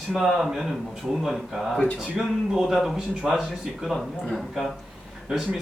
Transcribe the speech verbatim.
심하면은 뭐 좋은 거니까 그렇죠. 지금보다도 훨씬 좋아지실 수 있거든요. 음. 그러니까 열심히